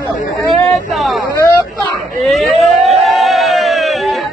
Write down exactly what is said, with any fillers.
Eita! Eita! Eita!